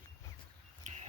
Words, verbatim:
(no speech)